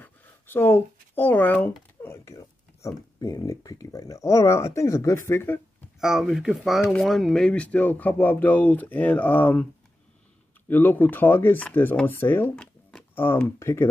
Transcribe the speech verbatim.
So all around, I'm being nitpicky right now. All around, I think it's a good figure. Um, if you can find one, maybe still a couple of those in um, your local Targets that's on sale, um, pick it up.